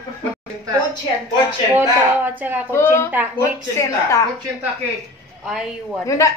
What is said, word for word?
Kochenta. Koto at saka kochenta. Kochenta. Kochenta cake. Ay, what?